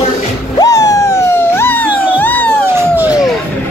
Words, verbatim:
(no speech)